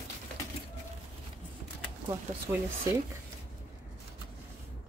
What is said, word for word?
Corta as folhas secas.